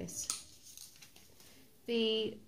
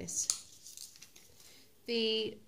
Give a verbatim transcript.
this. The